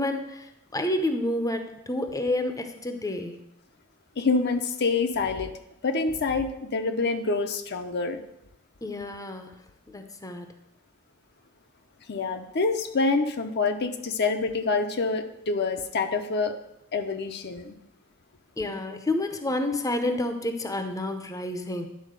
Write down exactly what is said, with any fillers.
Human, why did you move at two a m yesterday? Humans stay silent, but inside the rebellion grows stronger. Yeah, that's sad. Yeah, this went from politics to celebrity culture to a start of a evolution. Yeah, humans' one silent objects are now rising.